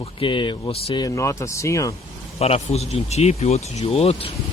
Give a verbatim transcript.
Porque você nota assim, ó, parafuso de um tipo e outro de outro.